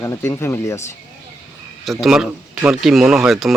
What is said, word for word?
এখানে তিন ফ্যামিলি আছে। তো তোমার তোমার কি মনে হয় তোমরা